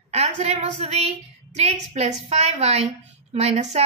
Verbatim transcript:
Answer ఏమొస్తుంది? Three X plus five y minus